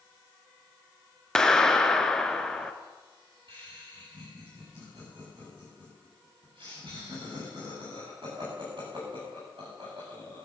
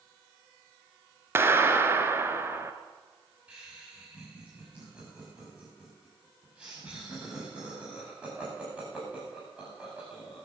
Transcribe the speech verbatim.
(no speech)